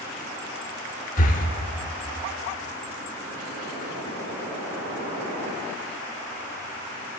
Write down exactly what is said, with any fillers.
(no speech)